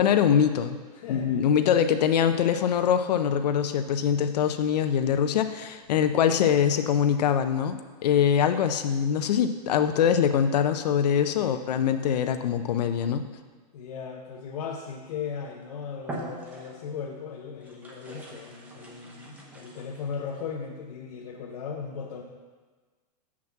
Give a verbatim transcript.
No era un mito. Un mito de que tenían un teléfono rojo, no recuerdo si el presidente de Estados Unidos y el de Rusia, en el cual se, se comunicaban, ¿no? Eh, algo así. No sé si a ustedes le contaron sobre eso o realmente era como comedia, ¿no? Ya, pues igual sí que hay, ¿no? A lo mejor así, el, el, el, el, el teléfono rojo y, me, y, y recordaba un botón.